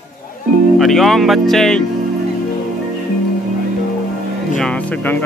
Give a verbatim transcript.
हरिओम बच्चे, यहाँ से गंगा